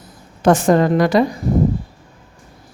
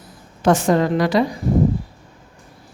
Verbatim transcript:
Pasta রান্নাটা।